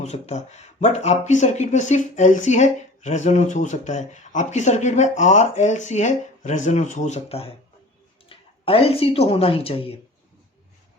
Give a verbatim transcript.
हो सकता, बट आपकी सर्किट में सिर्फ एल सी है, रेजोनेंस हो सकता है। आपकी सर्किट में आर एल सी है, रेजोनेंस हो सकता है। एल सी तो होना ही चाहिए।